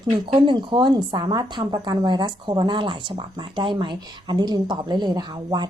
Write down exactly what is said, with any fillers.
หนึ่งคนหนึ่งคนสามารถทำประกันไวรัสโคโรนาหลายฉบับมาได้ไหมอันนี้ลินตอบเลยเลยนะคะว่า